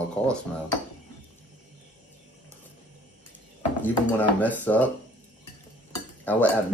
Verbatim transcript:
cost, man. Even when I mess up, I would admit